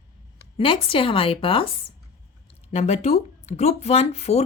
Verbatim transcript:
next है हमारे पास number two, group one four